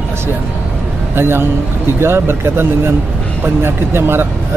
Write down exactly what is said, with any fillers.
ASEAN. Dan yang ketiga berkaitan dengan penyakitnya marak